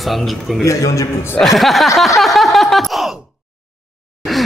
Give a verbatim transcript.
さんじゅっぷんぐらい。いや、よんじゅっぷんです。